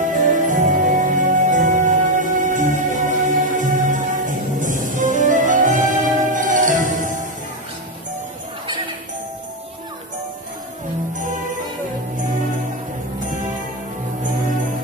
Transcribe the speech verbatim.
(no speech)